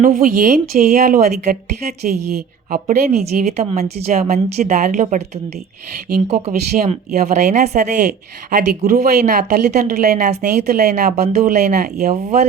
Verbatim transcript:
నువ్వు ఏం చేయాలో అది గట్టిగా చెయ్యి, అప్పుడే నీ జీవితం మంచి జా మంచి దారిలో పడుతుంది. ఇంకొక విషయం, ఎవరైనా సరే, అది గురువైనా, తల్లిదండ్రులైనా, స్నేహితులైనా, బంధువులైనా, ఎవరి